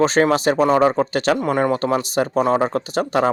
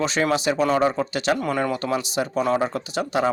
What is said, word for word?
অবশ্যই মাছের পোনা অর্ডার করতে চান, মনের মতো মাছের পোনা অর্ডার করতে চান, তারা